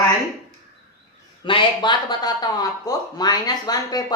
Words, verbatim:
मैं एक बात बताता हूँ आपको, माइनस वन पे